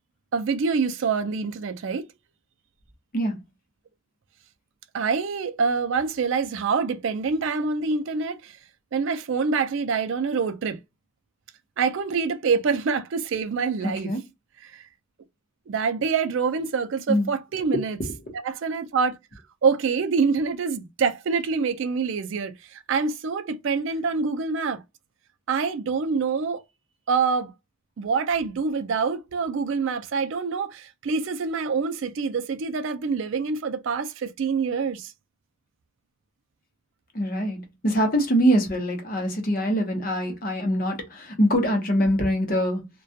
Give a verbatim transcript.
A video you saw on the internet, right? Yeah. I uh, once realized how dependent I am on the internet when my phone battery died on a road trip. I couldn't read a paper map to save my Okay. life. That day I drove in circles for Mm. forty minutes. That's when I thought, okay, the internet is definitely making me lazier. I'm so dependent on Google Maps. I don't know uh, what I do without uh, Google Maps. I don't know places in my own city, the city that I've been living in for the past fifteen years. Right. This happens to me as well. Like uh, the city I live in, I I am not good at remembering the